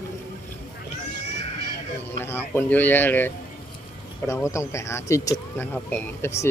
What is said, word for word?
นะครับคนเยอะแยะเลยเราก็ต้องไปหาที่จุดนะครับผม เอฟ ซี